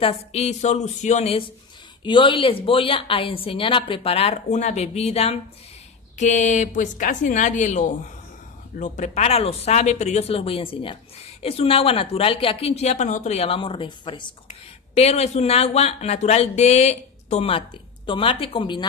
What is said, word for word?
y soluciones, y hoy les voy a enseñar a preparar una bebida que pues casi nadie lo, lo prepara, lo sabe, pero yo se los voy a enseñar. Es un agua natural que aquí en Chiapas nosotros le llamamos refresco, pero es un agua natural de tomate, tomate combinado